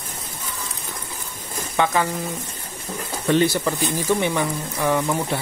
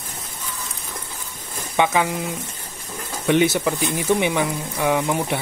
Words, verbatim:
pakan beli seperti ini tuh memang e, memudahkan